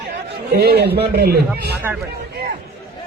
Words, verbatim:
ಏ ಯಜಮಾನ್ರಲ್ಲಿ